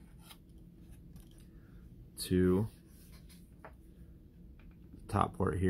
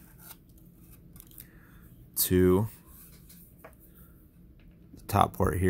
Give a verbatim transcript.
to the top port here.